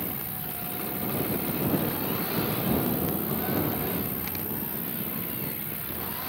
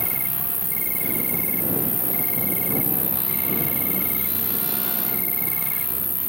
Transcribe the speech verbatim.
(no speech)